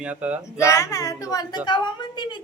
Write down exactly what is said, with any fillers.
मी आता तुम्हाला तर कवा म्हणते मी